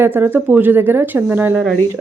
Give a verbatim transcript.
ఆ తర్వాత పూజ దగ్గర చందన ఇలా రెడీ